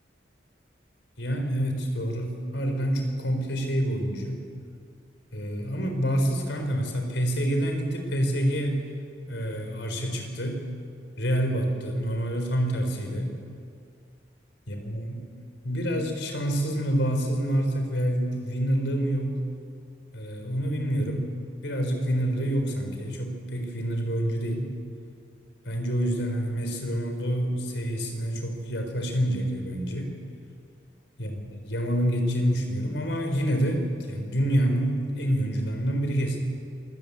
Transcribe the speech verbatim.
Yani evet, doğru. Harbiden çok komple şey bir oyuncu. Ee, ama bağımsız kanka, mesela P S G'den gitti, P S G e, arşa çıktı. Real battı. Normalde tam tersiydi. Yani birazcık şanssız mı, bağımsız mı artık, veya winnerlığı mı yok? Ee, onu bilmiyorum. Birazcık winnerlığı yok sanki. Çok pek winner bir oyuncu değil. Bence o yüzden hani Messi Ronaldo seviyesine çok yaklaşamayacak bence. Yani Yamal'ın geçeceğini düşünüyorum ama yine de yani dünyanın en iyi oyuncularından biri kesin.